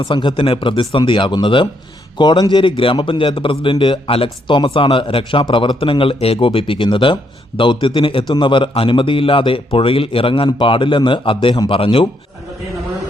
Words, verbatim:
സംഘത്തിന് പ്രതിസന്ധിയാകുന്നത്. കോടഞ്ചേരി ഗ്രാമപഞ്ചായത്ത് president Alex തോമസാണ് രക്ഷാപ്രവർത്തനങ്ങൾ ഏകോപിപ്പിക്കുന്നത്. ദൗത്യത്തിന് എത്തുന്നവർ അനുമതിയില്ലാതെ പുഴയിൽ ഇറങ്ങാൻ പാടില്ലെന്ന് അദ്ദേഹം പറഞ്ഞു.